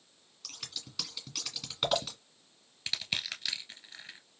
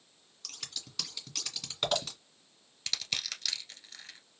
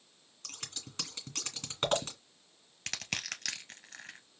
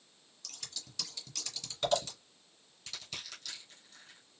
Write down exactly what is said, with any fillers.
(no speech)